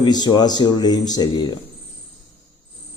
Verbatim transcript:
വിശ്വാസികളുടെയും ശരീരം.